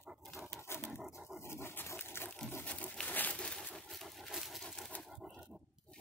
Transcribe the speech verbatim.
(no speech)